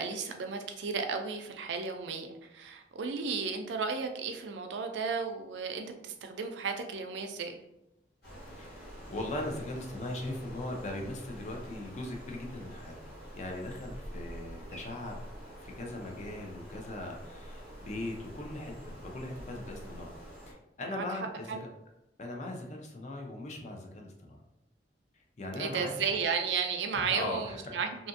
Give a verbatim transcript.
ليه استخدامات كتيرة أوي في الحياة اليومية. قُل لي أنت رأيك إيه في الموضوع ده، وأنت بتستخدمه في حياتك اليومية إزاي؟ والله أنا الذكاء الاصطناعي شايفه إن هو بقى بيمثّل دلوقتي جزء كبير جدًا من حياتنا، يعني دخل في تشعّب في كذا مجال وكذا بيت وكل حتّة، بقى كل حتّة فيها ذكاء اصطناعي. أنا معاك مع حق فعلًا. الذكاء أنا مع الذكاء الاصطناعي ومش مع الذكاء الاصطناعي، يعني أنا إيه ده معاك إزاي يعني، يعني إيه معاهم آه. ومش معاهم؟